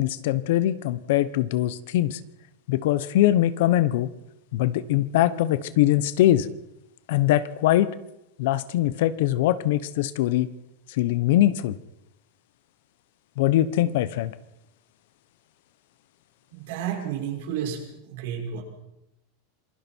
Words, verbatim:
feels temporary compared to those themes, because fear may come and go, but the impact of experience stays. And that quiet, lasting effect is what makes the story feeling meaningful. What do you think, my friend? That meaningful is great one.